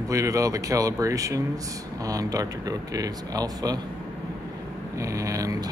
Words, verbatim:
Completed all the calibrations on Doctor Gokey's Alpha, and